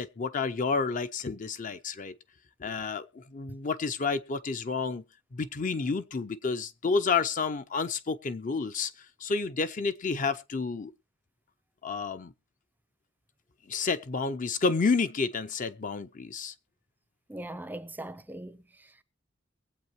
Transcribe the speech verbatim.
what are your likes and dislikes, right? uh, what is right, what is wrong between you two, because those are some unspoken rules. So you definitely have to um, set boundaries, communicate and set boundaries. Yeah, exactly.